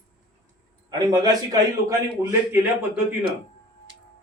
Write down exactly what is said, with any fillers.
आणि मगाशी काही लोकांनी उल्लेख केल्या पद्धतीनं